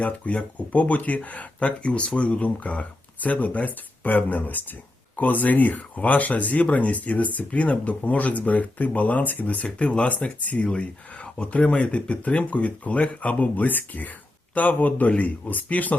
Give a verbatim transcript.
як у побуті, так і у своїх думках. Це додасть впевненості. Козиріг. Ваша зібраність і дисципліна допоможуть зберегти баланс і досягти власних цілей. Отримаєте підтримку від колег або близьких. Та Водолій. Успішно